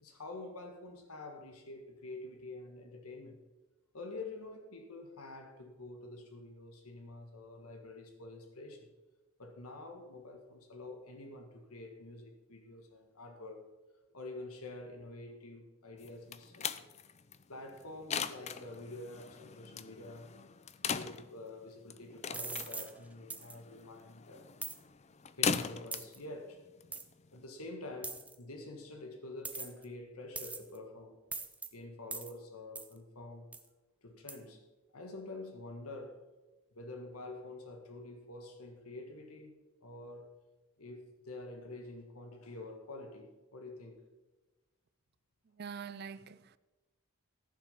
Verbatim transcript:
is how mobile phones have reshaped creativity and entertainment. Earlier, you know, like people had to go to the studios, cinemas, or libraries for inspiration. But now, mobile phones allow anyone to create music, videos, and artwork, or even share innovative ideas instantly. Platforms like uh, video apps and social media give uh, visibility to talent that may have remained uh, hidden otherwise. Yet, at the same time, this instant exposure can create pressure to perform, gain followers, or conform to trends. I sometimes wonder whether mobile phones are truly fostering creativity or if they are encouraging quantity over quality. What do you think? Yeah, like